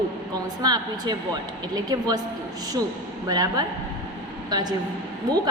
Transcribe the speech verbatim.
કૌંસમાં આપ્યું છે વોટ એટલે કે વસ્તુ, શું, બરાબર. આ જે બુક